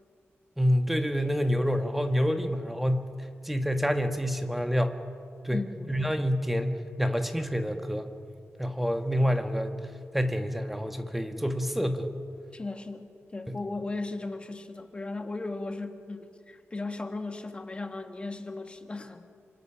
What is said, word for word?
嗯，对对对，那个牛肉，然后牛肉粒嘛，然后自己再加点自己喜欢的料，对，就嗯，让你点两个清水的格，然后另外两个再点一下，然后就可以做出四个格。是的，是的，对，我我我也是这么去吃的。我原来我以为我是嗯比较小众的吃法，没想到你也是这么吃的。